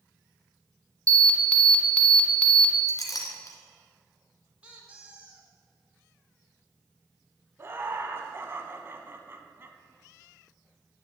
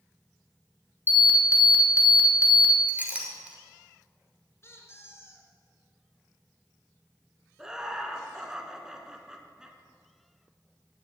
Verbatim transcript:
(no speech)